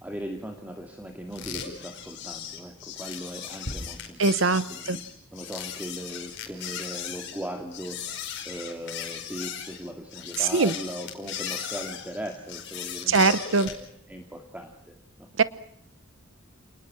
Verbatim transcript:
avere di fronte una persona che noti che ti sta ascoltando, ecco, quello è anche molto importante. Esatto. Non lo so, anche il tenere lo sguardo eh, fisso sulla persona che parla, sì, o comunque mostrare interesse, certo, è importante, no? Eh.